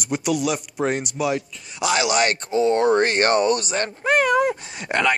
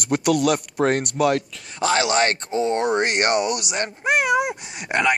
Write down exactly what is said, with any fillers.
with the left brain's might. I like Oreos and meow, and I